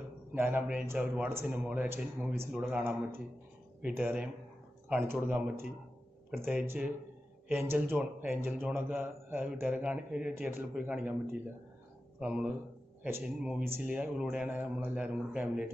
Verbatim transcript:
ഞാൻ അഭിനയിച്ച ഒരുപാട് സിനിമകൾ ഏഷ്യൻ മൂവീസിലൂടെ കാണാൻ പറ്റി, വീട്ടുകാരെയും കാണിച്ചു കൊടുക്കാൻ പറ്റി. പ്രത്യേകിച്ച് ഏഞ്ചൽ ജോൺ ഏഞ്ചൽ ജോണൊക്കെ വീട്ടുകാരെ കാണി തിയേറ്ററിൽ പോയി കാണിക്കാൻ പറ്റിയില്ല. നമ്മൾ ഏഷ്യൻ മൂവീസിലൂടെയാണ് നമ്മളെല്ലാവരും കൂടി ഫാമിലിയായിട്ട്